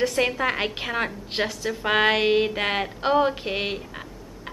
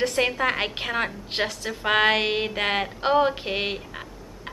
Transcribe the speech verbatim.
At the same time, I cannot justify that, oh, okay,